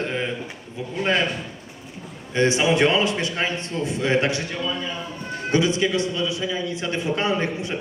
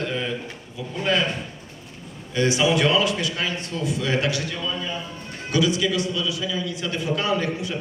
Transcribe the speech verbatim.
W ogóle samą działalność mieszkańców, także działania Gorzyckiego Stowarzyszenia Inicjatyw Lokalnych muszę